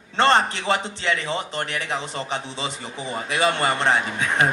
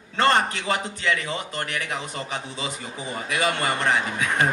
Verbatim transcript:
no akigwa tutiari ho to ni arega gucoka thutha ucio kugwa ngai wa moya murathime